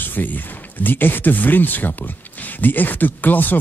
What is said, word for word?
sfeer. Die echte vriendschappen. Die echte klasse